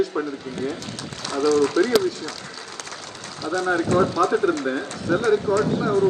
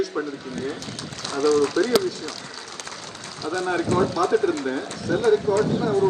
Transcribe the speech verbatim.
பண்ணிருக்கீங்க. அது ஒரு பெரிய விஷயம். அதை நான் ரெக்கார்ட் பார்த்துட்டு இருந்தேன். சில ரெக்கார்ட்ல ஒரு